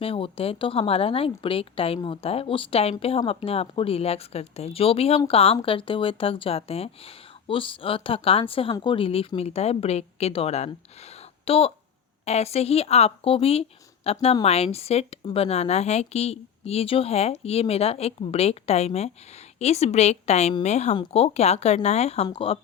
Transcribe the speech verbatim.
में होते हैं तो हमारा ना एक ब्रेक टाइम होता है। उस टाइम पे हम अपने आप को रिलैक्स करते हैं। जो भी हम काम करते हुए थक जाते हैं उस थकान से हमको रिलीफ मिलता है ब्रेक के दौरान। तो ऐसे ही आपको भी अपना माइंडसेट बनाना है कि ये जो है ये मेरा एक ब्रेक टाइम है। इस ब्रेक टाइम में हमको क्या करना है, हमको